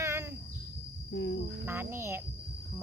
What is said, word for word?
านอืมบ้านนี่